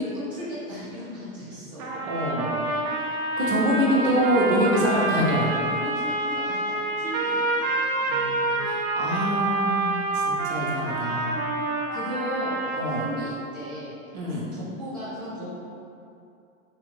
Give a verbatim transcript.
이걸 풀겠다 이런 거 있어. 어. 그 정국민이 또 농협에서 가르쳐요. 아 진짜 이상하다. 그거 어. 때 음. 정보가 그런 법